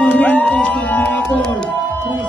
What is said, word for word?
Gracias.